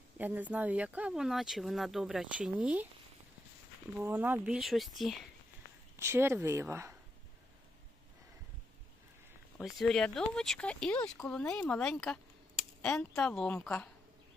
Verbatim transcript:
Я не знаю, яка вона, чи вона добра, чи ні, бо вона в більшості червива. Ось рядовочка і ось коло неї маленька енталомка.